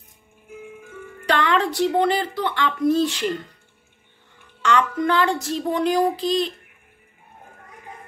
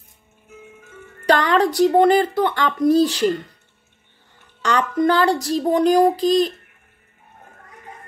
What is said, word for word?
তার জীবনের তো আপনিই সেই। আপনার জীবনেও কি